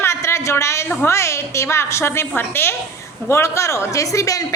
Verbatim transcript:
માત્રા જોડાયેલ હોય તેવા અક્ષરને ફરતે ગોળ કરો. જયશ્રીબેન